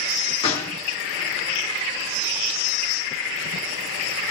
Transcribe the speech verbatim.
(no speech)